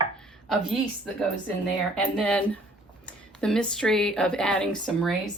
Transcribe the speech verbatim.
of yeast that goes in there, and then the mystery of adding some raisins